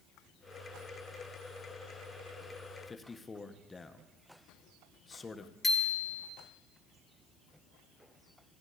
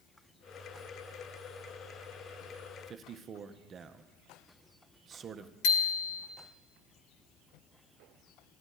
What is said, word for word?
fifty-four down. Sort of.